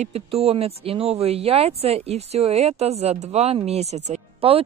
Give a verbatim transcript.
питомец, и новые яйца, и все это за два месяца.